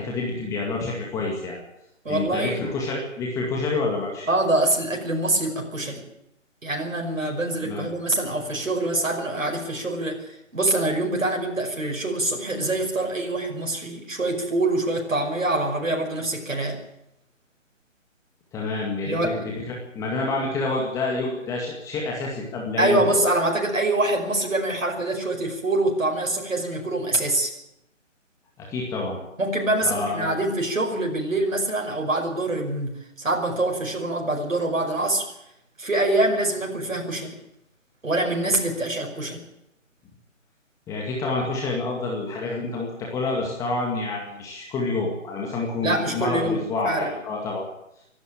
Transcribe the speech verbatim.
أنت دي بيعملوها بشكل كويس يعني. أنت ليك في والله الكشري ليك في الكشري والّا مالكش؟ اه ده اصل الاكل المصري يبقى الكشري. يعني انا لما بنزل القاهره نعم. مثلا او في الشغل، بس ساعات بنبقى قاعدين في الشغل. بص انا اليوم بتاعنا بيبدا في الشغل الصبح زي افطار اي واحد مصري، شويه فول وشويه طعميه على العربيه برضه نفس الكلام. تمام، اللي دي هو دي فكرة ما أنا باعمل كده برضه، ده يو ده ش شيء أساسي قبل أي ايوه، بص وجبة. على ما اعتقد اي واحد مصري بيعمل الحركه ديت، شويه الفول والطعميه الصبح لازم ياكلهم اساسي. أكيد طبعًا. ممكن بقى مثلا واحنا آه. قاعدين في الشغل بالليل مثلا او بعد الظهر، بن- ساعات بنطول في الشغل نقعد بعد الظهر وبعد العصر. في ايام لازم ناكل فيها كشري، وانا من الناس اللي بتعشق الكشري. هي أكيد طبعًا الكشري من أفضل الحاجات اللي أنت ممكن تاكلها، بس طبعًا يعني مش كل يوم، أنا مثلًا ممكن لا مش كل مرّة في يوم الأسبوع فعلا. آه طبعًا.